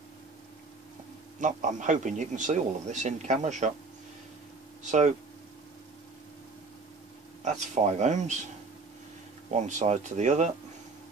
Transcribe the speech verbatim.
Not, I'm hoping you can see all of this in camera shot. So that's five ohms, one side to the other.